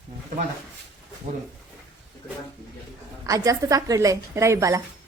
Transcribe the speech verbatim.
आज जास्तच आकडलंय राईबाला.